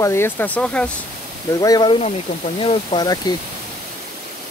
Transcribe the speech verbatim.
De estas hojas les voy a llevar uno a mis compañeros para que